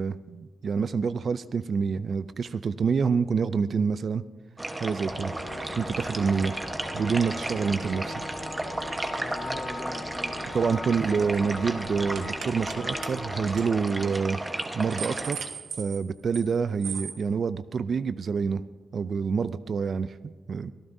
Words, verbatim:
يعني مثلا بياخدوا حوالي ستين في المية، يعني الكشف ال تلتمية هم ممكن ياخدوا ميتين مثلا، حاجة زي كده. انت تاخد المية بدون ما تشتغل انت بنفسك. طبعا كل ما تجيب دكتور مشهور اكتر هيجيله مرضى اكتر، فبالتالي ده هي يعني هو الدكتور بيجي بزباينه او بالمرضى بتوعه يعني.